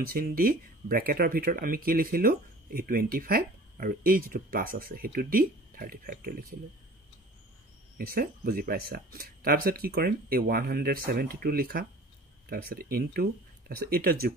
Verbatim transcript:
চিন দি ব্ৰেকেটৰ ভিতৰত আমি কি লিখিলো এই twenty-five আৰু এই যেটো প্লাস আছে হেতু দি thirty-five টো লিখিলো এসে বুজি পাইছা তাৰপিছত কি কৰিম এই one hundred seventy-two লিখা তাৰপিছত ইনটু তাৰপিছত এটা যোগ